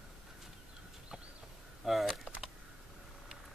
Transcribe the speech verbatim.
All right.